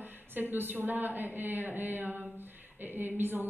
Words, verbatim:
cette notion-là est, est, est, est mise en